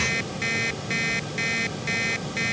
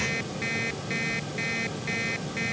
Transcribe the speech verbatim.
(no speech)